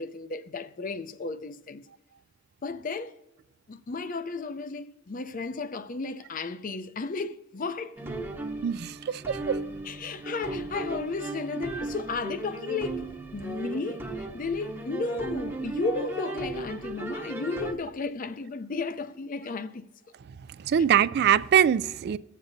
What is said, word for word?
everything that, that brings all these things. But then m- my daughter is always like, my friends are talking like aunties. I'm like, what? I, I always tell her that, so are they talking like me? They're like, no, you don't talk like auntie, mama. You don't talk like auntie, but they are talking like aunties. So that happens.